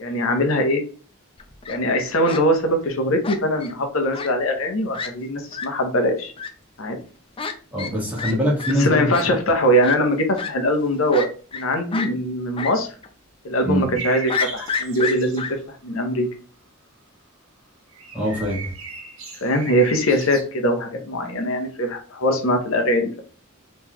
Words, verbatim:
يعني اعملها ايه، يعني الساوند هو سبب في شهرتي، فانا هفضل انزل عليه اغاني واخليه الناس تسمعها ببلاش عادي. اه بس خلي بالك في بس ناس ما برضه. ينفعش افتحه، يعني انا لما جيت افتح الالبوم دوت من عندي من, من مصر، الالبوم ما مم. كانش عايز يتفتح، كان بيقول لي لازم تفتح من امريكا. اه فاهم. فاهم، هي في سياسات كده وحاجات معينه يعني في حوار صناعه الاغاني ده.